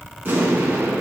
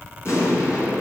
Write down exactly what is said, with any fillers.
(no speech)